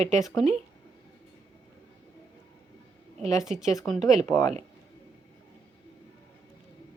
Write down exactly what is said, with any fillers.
పెట్టేసుకుని ఇలా స్టిచ్ చేసుకుంటూ వెళ్ళిపోవాలి.